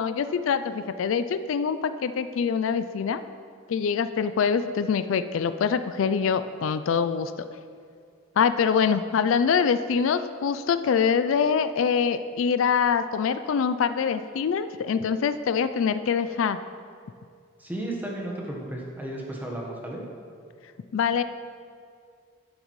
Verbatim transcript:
No, yo sí trato, fíjate. De hecho, tengo un paquete aquí de una vecina que llega hasta el jueves, entonces me dijo de que lo puedes recoger y yo con todo gusto. Ay, pero bueno, hablando de vecinos, justo quedé de eh, ir a comer con un par de vecinas, entonces te voy a tener que dejar. Sí, está bien, no te preocupes. Ahí después hablamos, ¿vale? Vale.